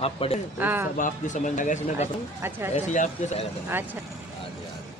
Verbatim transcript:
आप पढ़े सब आपकी समझ आ गया। अच्छा ऐसे ही आपके अच्छा